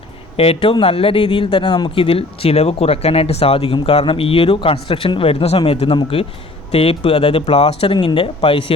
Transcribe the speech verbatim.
ഏറ്റവും നല്ല രീതിയിൽ തന്നെ നമുക്കിതിൽ ചിലവ് കുറയ്ക്കാനായിട്ട് സാധിക്കും. കാരണം ഈ ഒരു കൺസ്ട്രക്ഷൻ വരുന്ന സമയത്ത് നമുക്ക് തേപ്പ്, അതായത് പ്ലാസ്റ്ററിങ്ങിൻ്റെ പൈസ